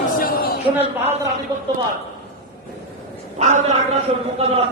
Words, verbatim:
শোনেন, ভারতের আধিপত্যবাদ, ভারতের আগ্রাসন মোকাবেলা